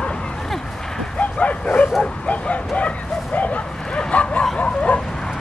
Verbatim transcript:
(no speech)